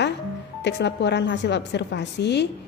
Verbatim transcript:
teks laporan hasil observasi